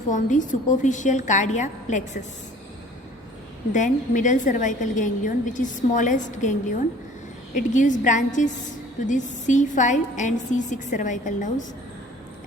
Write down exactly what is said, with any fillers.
form the superficial cardiac plexus. Then middle cervical ganglion, which is smallest ganglion. It gives branches to the C five and C six cervical nerves.